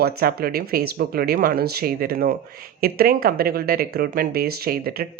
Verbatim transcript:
വാട്സാപ്പിലൂടെയും ഫേസ്ബുക്കിലൂടെയും announce ചെയ്തിരുന്നു. ഇത്രയും കമ്പനികളുടെ റിക്രൂട്ട്മെൻറ്റ് ബേസ് ചെയ്തിട്ട്